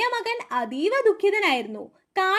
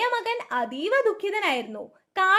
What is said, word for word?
മകൻ അതീവ ദുഃഖിതനായിരുന്നു.